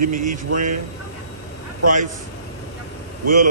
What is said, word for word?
Give me each brand, price, will